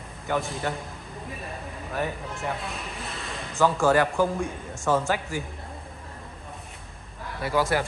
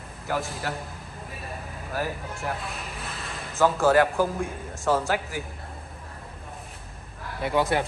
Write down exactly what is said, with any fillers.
keo chỉ đây. Đấy, các bạn xem. Dòng cửa đẹp không bị sờn rách gì. Đây các bác xem